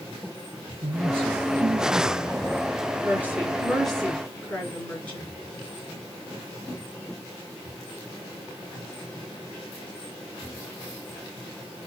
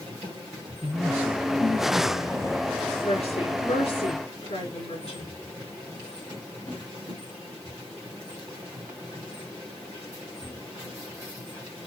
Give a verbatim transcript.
Mercy, mercy, cried the merchant.